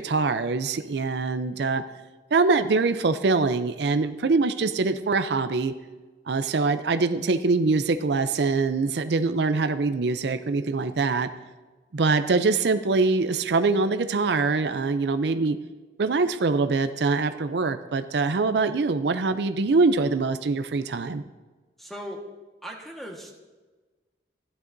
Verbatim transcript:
Guitars and, uh, found that very fulfilling and pretty much just did it for a hobby. Uh, so I I didn't take any music lessons, I didn't learn how to read music or anything like that, but, uh, just simply strumming on the guitar, uh, you know, made me relax for a little bit, uh, after work, but, uh, how about you? What hobby do you enjoy the most in your free time? So I kind of